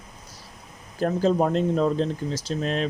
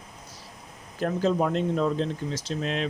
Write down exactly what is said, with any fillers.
chemical bonding inorganic chemistry में